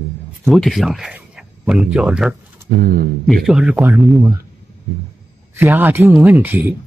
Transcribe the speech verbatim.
夫妻相开一下，不能较真儿。嗯，你较真儿管什么用啊？嗯，家庭问题